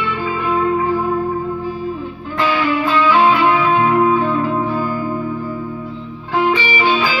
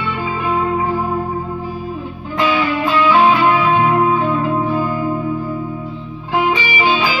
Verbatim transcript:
(no speech)